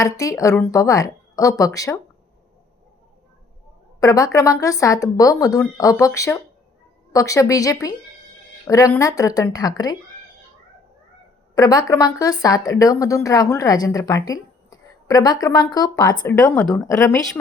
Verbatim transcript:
आरती अरुण पवार अपक्ष, प्रभाग क्रमांक सात ब मधून अपक्ष पक्ष बीजेपी रंगनाथ रतन ठाकरे, प्रभाग क्रमांक सात ड मधून राहुल राजेंद्र पाटील, प्रभाग क्रमांक पाच ड मधून रमेश